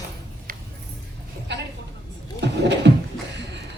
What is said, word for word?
கண்ணாடி